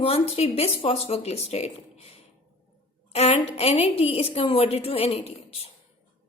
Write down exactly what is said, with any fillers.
one three bis phosphoglycerate, and N A D is converted to N A D H.